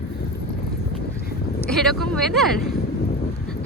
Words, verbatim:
এরকম ওয়েদার